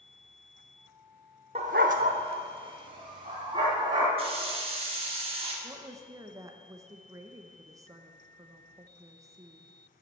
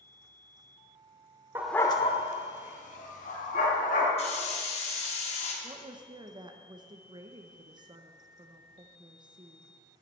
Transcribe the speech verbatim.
What was there that was degrading for the son of Colonel Poultney's seed?